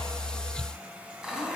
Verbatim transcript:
(no speech)